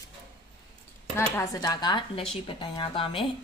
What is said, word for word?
Not as a daga, Leshi Petayadame,